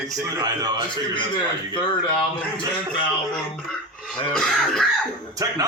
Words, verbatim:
I know. This could be their third album, tenth album. Technology.